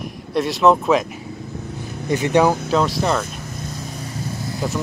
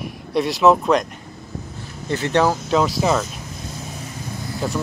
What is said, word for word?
If you smoke, quit. If you don't, don't start.